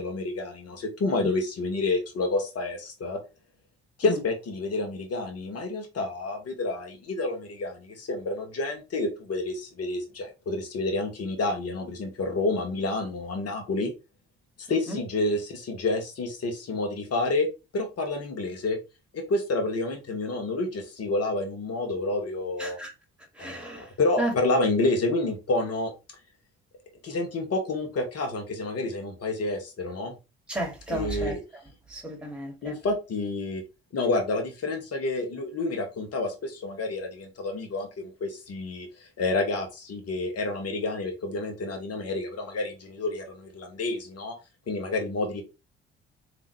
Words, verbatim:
americani, no, se tu mai dovessi venire sulla costa est, ti Mh. aspetti di vedere americani, ma in realtà vedrai italo-americani che sembrano gente che tu vedresti vede cioè potresti vedere anche in Italia, no, per esempio a Roma, a Milano, a Napoli. Stessi Mh-mh. ge stessi gesti, stessi modi di fare, però parlano inglese. E questo era praticamente mio nonno. Lui gesticolava in un modo proprio ehm, però Eh. parlava inglese, quindi un po' no ehm, ti senti un po' comunque a casa, anche se magari sei in un paese estero, no, Certo, e certo, assolutamente. infatti no guarda, la differenza che lu lui mi raccontava spesso, magari era diventato amico anche con questi, ehm, ragazzi che erano americani, perché ovviamente nati in America, però magari i genitori erano irlandesi, no, quindi magari i modi